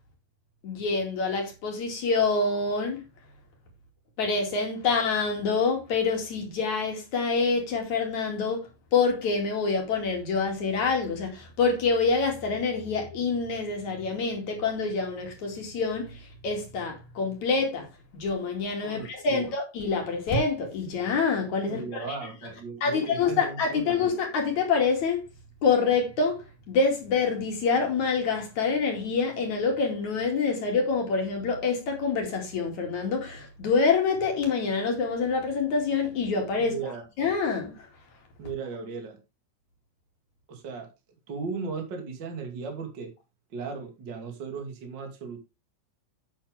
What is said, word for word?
yendo a la exposición, presentando, pero si ya está hecha, Fernando, ¿por qué me voy a poner yo a hacer algo? O sea, ¿por qué voy a gastar energía innecesariamente cuando ya una exposición está completa? Yo mañana me presento y la presento y ya, ¿cuál es el problema? Wow, casi ¿A ti te gusta, a ti te gusta, a ti te parece correcto desperdiciar, malgastar energía en algo que no es necesario, como por ejemplo esta conversación, Fernando? Duérmete y mañana nos vemos en la presentación y yo aparezco. Mira, Ya. mira, Gabriela, o sea, tú no desperdicias energía porque, claro, ya nosotros hicimos absolutamente